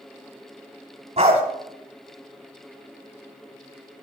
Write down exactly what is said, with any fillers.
(no speech)